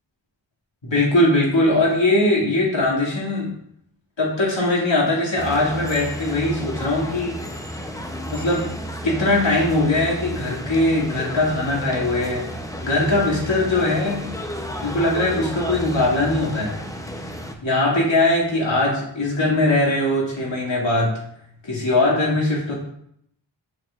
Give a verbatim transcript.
बिल्कुल, बिल्कुल और ये ये ट्रांज़िशन तब तक समझ नहीं आता जैसे आज मैं बैठ के वही सोच रहा हूँ कि मतलब कितना टाइम हो गया है कि घर के घर का खाना खाए हुए। घर का बिस्तर जो है, मेरे को लग रहा है उसका कोई मुकाबला नहीं होता है। यहाँ पे क्या है कि आज इस घर में रह रहे हो, छह महीने बाद किसी और घर में शिफ्ट हो